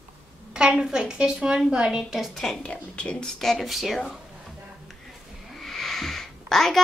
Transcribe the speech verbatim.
Kind of like this one, but it does ten damage instead of zero. Bye guys.